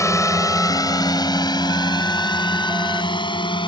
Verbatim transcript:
(no speech)